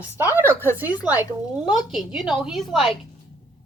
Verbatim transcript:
starter because he's like looking, you know, he's like